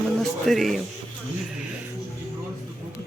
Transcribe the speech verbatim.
монастирів.